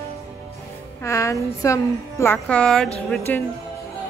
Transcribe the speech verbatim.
and some placard written